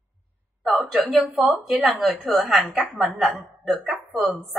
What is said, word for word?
Tổ trưởng dân phố chỉ là người thừa hành các mệnh lệnh được cấp phường, xã